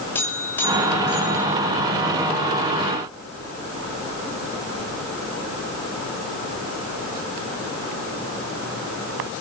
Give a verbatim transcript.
(no speech)